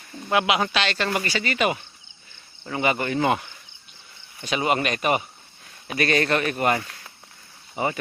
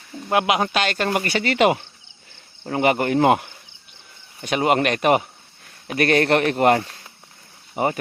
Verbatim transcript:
babahantay kang mag-isa dito. Anong gagawin mo? Kasaluang na ito. Hindi ka ikaw ikuan. Oh,